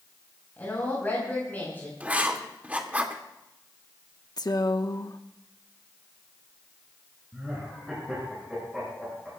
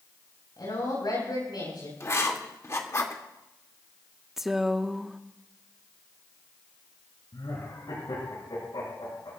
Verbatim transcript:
An old red brick mansion. So...